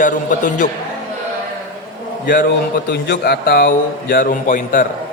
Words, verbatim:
Jarum petunjuk, jarum petunjuk atau jarum pointer.